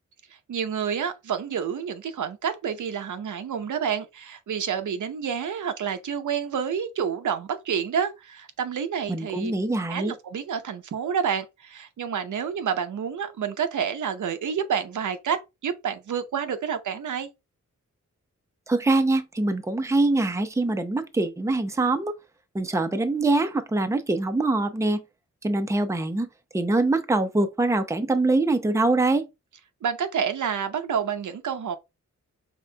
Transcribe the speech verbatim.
Nhiều người á vẫn giữ những cái khoảng cách bởi vì là họ ngại ngùng đó bạn, vì sợ bị đánh giá hoặc là chưa quen với chủ động bắt chuyện đó. Tâm lý này Mình cũng thì nghĩ khá là vậy. phổ biến ở thành phố đó bạn. Nhưng mà nếu như mà bạn muốn á, mình có thể là gợi ý giúp bạn vài cách giúp bạn vượt qua được cái rào cản này. Thực ra nha, thì mình cũng hay ngại khi mà định bắt chuyện với hàng xóm á, mình sợ bị đánh giá hoặc là nói chuyện hổng hợp nè. Cho nên theo bạn á, thì nên bắt đầu vượt qua rào cản tâm lý này từ đâu đây? Bạn có thể là bắt đầu bằng những câu hỏi